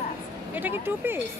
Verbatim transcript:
এটা কি two piece?